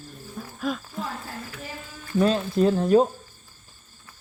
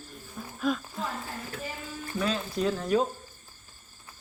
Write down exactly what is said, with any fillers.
แม่ชี้เห็นอายุ